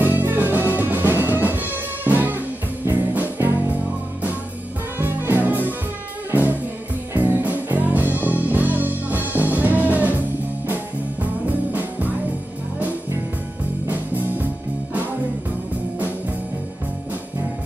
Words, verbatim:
(no speech)